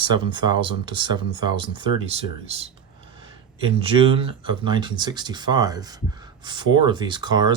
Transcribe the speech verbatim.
seven thousand to seven thousand thirty series. In June of nineteen sixty-five, four of these cars